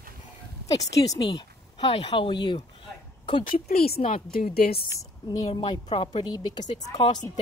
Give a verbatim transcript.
Excuse me. Hi, how are you? Hi. Could you please not do this near my property because it's caused